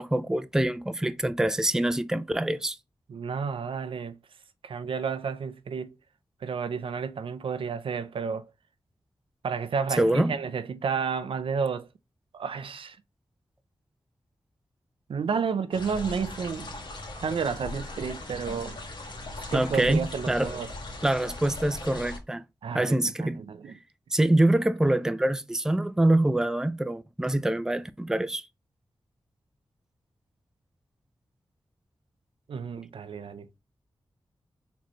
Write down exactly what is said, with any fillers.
oculta y un conflicto entre asesinos y templarios. No, dale, pues, cámbialo a Assassin's Creed. Pero Dishonored también podría ser, pero para que sea franquicia ¿Seguro? necesita más de dos. Ay, dale, porque es más mainstream. Cambio a Assassin's Creed, pero sí Ok, podría ser los la, dos. la respuesta es correcta. Ah, Assassin's dale, Creed. dale. Sí, yo creo que por lo de templarios. Dishonored no lo he jugado, ¿eh? Pero no sé si también va de templarios. Ujú, dale, dale.